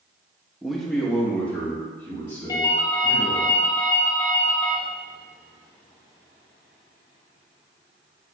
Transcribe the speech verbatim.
"Leave me alone with her," he would say. "I know how."